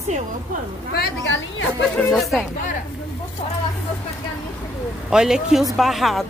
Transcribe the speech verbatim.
Seu, é o pano. Vai de galinha? É. Bora. Bora lá que eu vou ficar de galinha. Olha aqui os barrados.